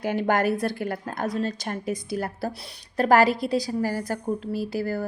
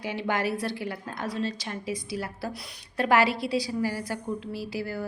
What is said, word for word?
आणि बारीक जर केलात ना अजूनच छान टेस्टी लागतं. तर बारीक इथे शेंगदाण्याचा कूट मी इथे व्यव